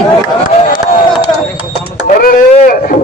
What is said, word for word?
अरे